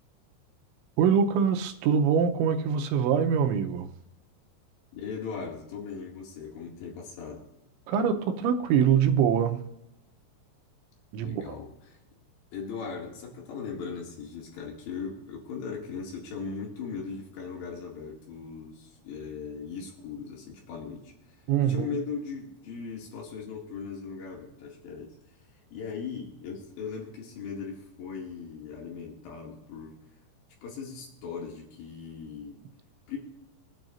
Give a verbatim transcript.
Oi, Lucas, tudo bom? Como é que você vai, meu amigo? E aí, Eduardo, tô bem, e você? Como tem passado? Cara, eu tô tranquilo, de boa, de boa. Legal. Eduardo, sabe que eu tava lembrando esses dias, cara, que eu, eu, quando era criança eu tinha muito medo de ficar em lugares abertos é, e escuros, assim, tipo à noite. Eu tinha um Uhum. medo de, de situações noturnas em lugar aberto, acho que era isso. E aí, eu, eu lembro que esse medo ele foi alimentado por, tipo, essas histórias de que